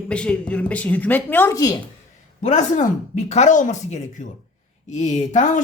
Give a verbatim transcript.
yirmi beşe hükmetmiyor ki. Burasının bir kare olması gerekiyor. Ee, tamam